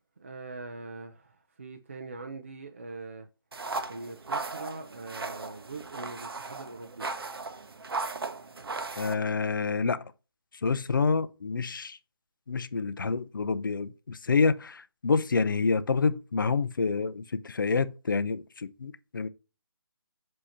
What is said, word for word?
آه في تاني عندي آه ان سويسرا آه جزء من الاتحاد الاوروبي. آه لا، سويسرا مش مش من الاتحاد الاوروبي، بس هي بص يعني هي ارتبطت معاهم في في اتفاقيات يعني. يعني